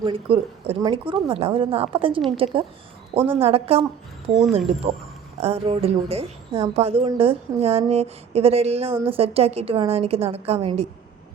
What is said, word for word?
മണിക്കൂർ ഒരു മണിക്കൂറൊന്നുമല്ല, ഒരു നാൽപ്പത്തഞ്ച് മിനിറ്റൊക്കെ ഒന്ന് നടക്കാൻ പോകുന്നുണ്ട് ഇപ്പോൾ റോഡിലൂടെ. അപ്പോൾ അതുകൊണ്ട് ഞാൻ ഇവരെല്ലാം ഒന്ന് സെറ്റാക്കിയിട്ട് വേണം എനിക്ക് നടക്കാൻ വേണ്ടി.